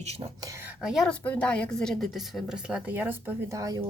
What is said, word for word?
Я розповідаю, як зарядити свої браслети, я розповідаю,